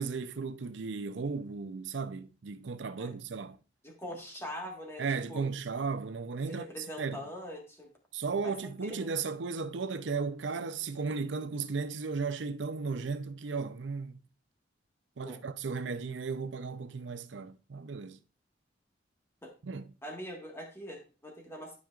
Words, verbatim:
aí fruto de roubo, sabe? De contrabando, sei lá. De conchavo, né? É, de Tipo, conchavo, não vou nem ser entrar nesse mérito. representante. Só o Vai output saber, né? dessa coisa toda, que é o cara se comunicando com os clientes, eu já achei tão nojento que, ó, hum, pode ficar com seu remedinho aí, eu vou pagar um pouquinho mais caro. Ah, beleza. Hum, Amigo, aqui, vou ter que dar uma